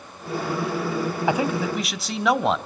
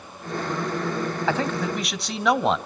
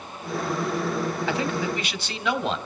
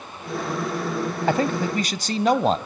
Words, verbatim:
I think that we should see no one.